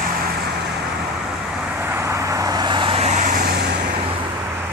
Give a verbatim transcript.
(no speech)